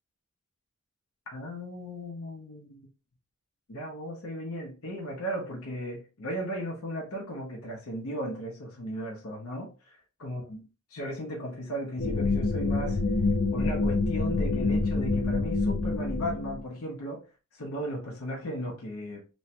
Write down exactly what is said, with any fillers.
Ah, ya vos ahí venía el tema, claro, porque Ryan Reynolds fue un actor como que trascendió entre esos universos, ¿no? Como yo recién te confesaba al principio que yo soy más por una cuestión de que el hecho de que para mí Superman y Batman, por ejemplo, son dos de los personajes en los que